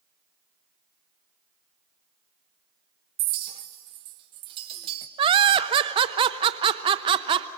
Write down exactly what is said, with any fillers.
(no speech)